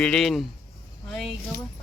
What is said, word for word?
Pirin. Ay, gawa.